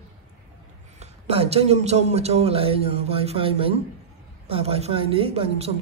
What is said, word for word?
bạn chắc nhôm xong mà cho lại Wi-Fi bánh và Wi-Fi đấy bạn nhôm xong